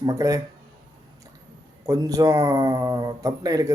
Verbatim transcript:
மக்களே கொஞ்சம் தப்னைலுக்கு